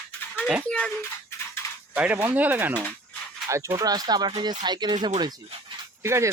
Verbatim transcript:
হ্যাঁ গাড়িটা বন্ধ হলো কেন? আর ছোট রাস্তা আবার একটা যে সাইকেল এসে পড়েছি, ঠিক আছে